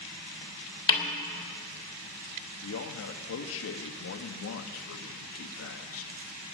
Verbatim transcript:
We all had a close shave more than once for being too fast.